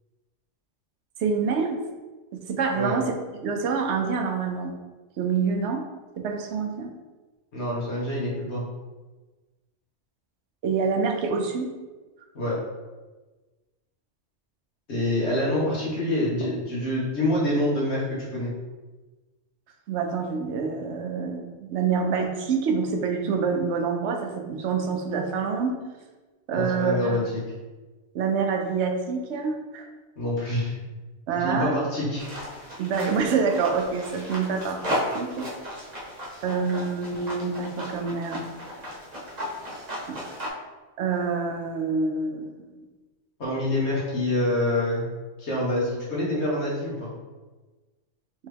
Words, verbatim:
C'est une mer? C'est pas non, Ouais. c'est l'océan Indien normalement, qui est au milieu, non? C'est pas l'océan Indien? Non, l'océan Indien, il est plus bas. Et il y a la mer qui est au-dessus? Ouais. Et elle a un nom particulier. Dis- tu- tu- Dis-moi des noms de mers que tu connais. Bah, attends, je euh, la mer Baltique, donc c'est pas du tout au bon, bon endroit, ça c'est plutôt en dessous de la Finlande. Non, c'est pas la mer Euh, Baltique. la mer Adriatique, Non plus. Ça finit pas par voilà. tic. Bah, moi c'est d'accord, ok, ça finit pas par Baltique. Euh, pas quoi comme mer. Euh, Parmi les mers qui, euh, qui est en Asie. Tu connais des mers en Asie ou pas?